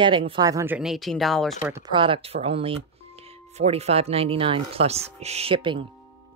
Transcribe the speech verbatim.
getting five hundred eighteen dollars worth of product for only forty-five ninety-nine plus shipping.